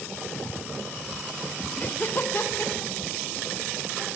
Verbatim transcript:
(no speech)